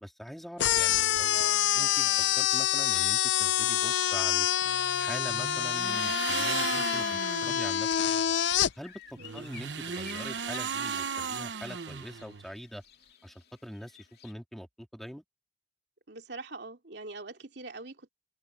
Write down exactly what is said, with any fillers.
بس عايز أعرف يعني لو أنتِ فكرتِ مثلًا إن أنتِ تنزّلي post عن حالة مثلًا ما أنتِ ما كنتيش راضية عن نفسِك فيها، هل بتفكري إن أنتِ تغيّري الحالة دي وتخلّيها حالة كويسة وسعيدة عشان خاطر الناس يشوفوا إن أنتِ مبسوطة دايمًا؟ بصراحة آه، يعني أوقات كتيرة أوي كنت